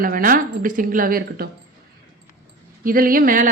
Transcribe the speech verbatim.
பண்ண வேணாம், இப்படி சிங்கிளாகவே இருக்கட்டும். இதுலேயும் மேலே